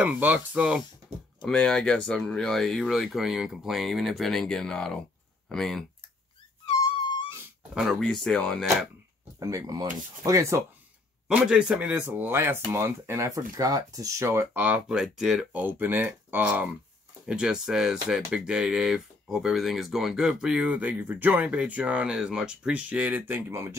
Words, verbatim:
Seven bucks though. I mean, I guess I'm really, you really couldn't even complain, even if I didn't get an auto. I mean, on a resale on that, I'd make my money. Okay, so Mama J sent me this last month, and I forgot to show it off, but I did open it. Um, it just says that Big Daddy Dave, hope everything is going good for you. Thank you for joining Patreon. It is much appreciated. Thank you, Mama J.